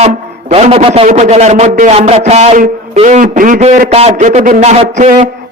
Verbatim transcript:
ধর্মপাশা উপজেলার মধ্যে আমরা চাই এই ব্রিজের কাজ যতদিন না হচ্ছে